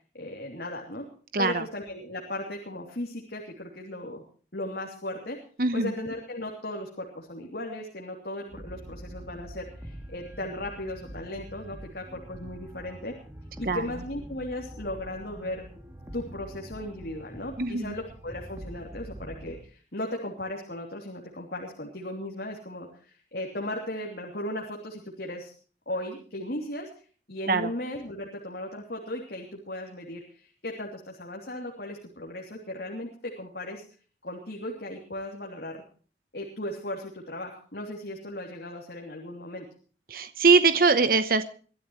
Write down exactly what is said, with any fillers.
eh, nada, ¿no? Pero, Claro. pues, también la parte como física, que creo que es lo lo más fuerte, pues, Ujú. entender que no todos los cuerpos son iguales, que no todo el los procesos van a ser, eh, tan rápidos o tan lentos, ¿no? Que cada cuerpo es muy diferente, y que Claro. más bien tú vayas logrando ver tu proceso individual, ¿no? Quizás Ujú. lo que podría funcionarte, o sea, para que no te compares con otros y no te compares contigo misma, es como, eh, tomarte a lo mejor una foto si tú quieres hoy que inicias, y en Claro. un mes volverte a tomar otra foto, y que ahí tú puedas medir qué tanto estás avanzando, cuál es tu progreso, y que realmente te compares contigo, y que ahí puedas valorar, eh, tu esfuerzo y tu trabajo. No sé si esto lo has llegado a hacer en algún momento. Sí, de hecho, e esas